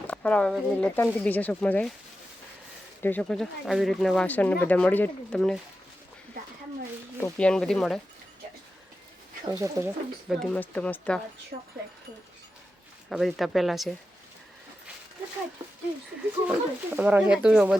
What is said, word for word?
બરાબર એટલે ત્રણથી બીજા શોપમાં જાય જોઈ શકો છો આવી રીતના વાસણ ને બધા મળી જાય તમને ટોપિયા ને બધી મળે જોઈ શકો છો બધી મસ્ત મસ્ત આ બધી તપેલા છે અમારા હેતુ